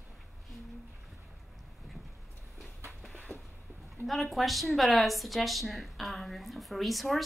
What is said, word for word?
Not a question, but a suggestion um, of a resource.